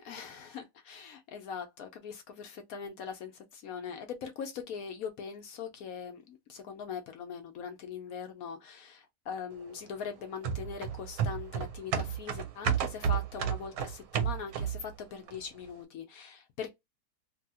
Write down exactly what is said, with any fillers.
Esatto, capisco perfettamente la sensazione ed è per questo che io penso che, mhmm, secondo me perlomeno durante l'inverno, ehm, si dovrebbe mantenere costante l'attività fisica, anche se fatta una volta a settimana, anche se fatta per dieci minuti. Per